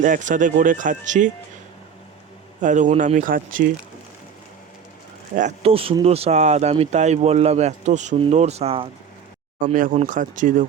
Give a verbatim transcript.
একসাথে করে খাচ্ছি, এতক্ষণ আমি খাচ্ছি, এত সুন্দর স্বাদ, আমি তাই বললাম এত সুন্দর স্বাদ। আমি এখন খাচ্ছি, দেখুন।